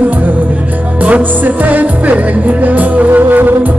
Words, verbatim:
God said,